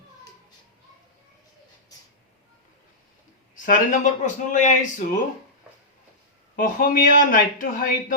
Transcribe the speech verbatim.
চাৰি নম্বৰ প্ৰশ্নলৈ আহিছো। অসমীয়া নাট্য সাহিত্য